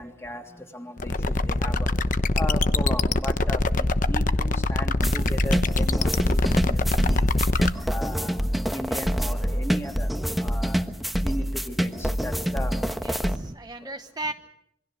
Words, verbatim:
and cast some of the issues they have uh, so long, but uh, we need to stand together against uh, Indian or any other. Uh, we need to be ready. That's the. Yes, I understand.